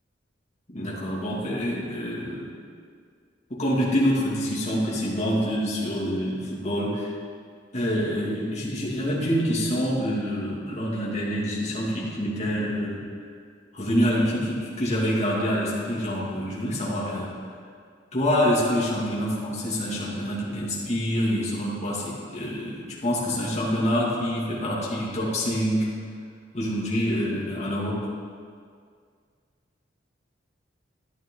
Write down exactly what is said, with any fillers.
D'accord. Bon, euh, euh, pour compléter notre discussion précédente sur le, le football, euh, j- j- j'avais une question euh, lors de la dernière discussion qui, qui m'était euh, revenue à qui- qui- que j'avais gardé à l'esprit. Genre, euh, je voulais savoir, ben, toi, est-ce que le championnat français, c'est un championnat qui t'inspire et selon toi, c'est, euh, tu penses que c'est un championnat qui fait partie du top cinq aujourd'hui euh, en Europe?